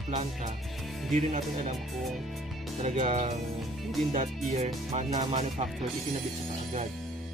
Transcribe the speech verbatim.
planta, hindi rin natin alam kung talagang within that year na manufactured, ikinabit siya agad.